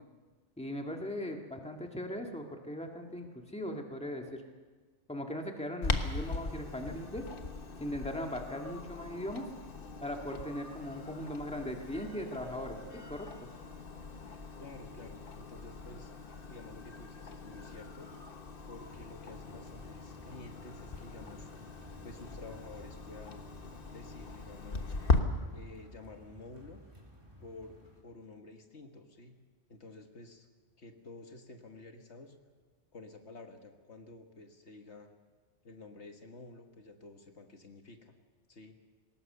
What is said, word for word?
Y me parece bastante chévere eso, porque es bastante inclusivo, se podría decir. Como que no se quedaron en su idioma, vamos a decir, español e inglés, se intentaron abarcar mucho más idiomas para poder tener como un conjunto más grande de clientes y de trabajadores. ¿Es correcto? Claro, claro. Entonces, pues, digamos lo que tú dices es muy cierto, porque lo que hacen bastantes clientes es que, digamos, pues sus trabajadores puedan decir, digamos, eh, llamar un módulo por, por un nombre distinto, ¿sí? Entonces, pues, que todos estén familiarizados con esa palabra. Ya cuando pues se diga el nombre de ese módulo, pues ya todos sepan qué significa, ¿sí?